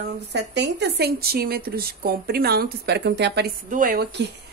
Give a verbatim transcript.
setenta centímetros de comprimento. Espero que não tenha aparecido eu aqui.